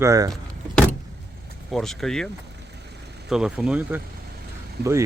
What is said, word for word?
Porsche Cayenne. Телефонуйте. До